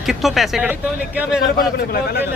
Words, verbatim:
ਕਿੱਥੋਂ ਪੈਸੇ ਕੱਢ